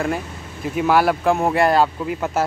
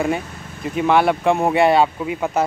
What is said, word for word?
करने, क्योंकि माल अब कम हो गया है, आपको भी पता है।